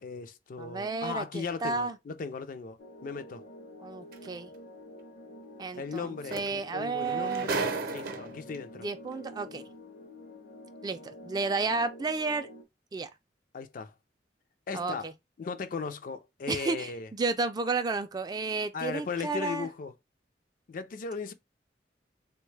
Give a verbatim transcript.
A Esto. ver, Ah, aquí aquí ya lo tengo. está. Lo tengo, lo tengo. Me meto. Ok. El nombre. Entonces, a Muy buen ver. nombre. Listo, aquí estoy dentro. diez puntos. Ok. Listo. Le doy a player y ya. Ahí está. Ok. Esta, no te conozco. Eh, Yo tampoco la conozco. Eh, a ver, tiene por el estilo de cara. dibujo. Gratis a los ins-